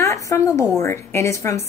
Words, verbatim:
not from the Lord and is from